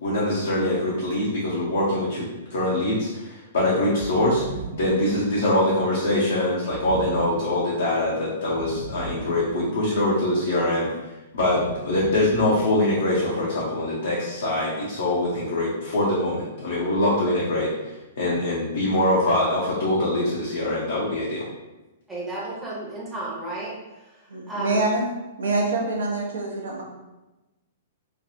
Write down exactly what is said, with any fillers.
we're not necessarily a good lead because we're working with your current leads, but a great source, then this is these are all the conversations, like all the notes, all the data that, that was uh, in Drip. We push it over to the C R M, but there, there's no full integration, for example, on the text side. It's all within Drip for the moment. I mean, we would love to integrate and, and be more of a, of a tool that leads to the C R M. That would be ideal. Hey, that will come in time, right? Um, may I, may I jump in on there too, if you don't mind?